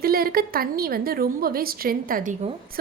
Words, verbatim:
இதில் இருக்க தண்ணி வந்து ரொம்பவே ஸ்ட்ரென்த் அதிகம். ஸோ